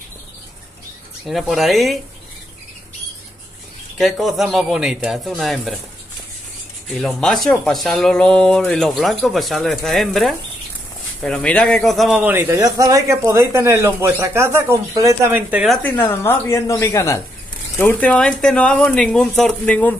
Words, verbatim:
Mira por ahí. Qué cosa más bonita. Esta es una hembra. Y los machos, para echarlos los, y los blancos, para echarles esa hembra. Pero mira qué cosa más bonita. Ya sabéis que podéis tenerlo en vuestra casa completamente gratis, nada más viendo mi canal. Que últimamente no hago ningún, ningún